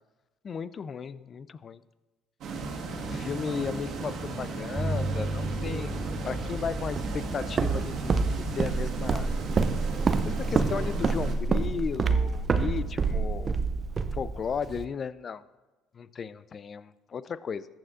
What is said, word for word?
Muito ruim, muito ruim. Filme é meio que uma propaganda, não tem pra quem vai com a expectativa ali de de ter a mesma mesma questão ali do João Grilo, ritmo, folclore ali, né, não, não tem, não tem, é um outra coisa.